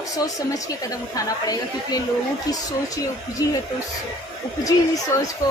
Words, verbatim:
सोच समझ के कदम उठाना पड़ेगा, क्योंकि लोगों की सोच ये उपजी है, तो उपजी हुई सोच को